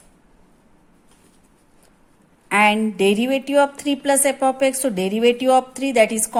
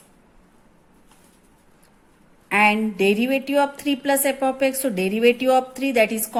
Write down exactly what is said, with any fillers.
And derivative of three plus f of x, so derivative of three, that is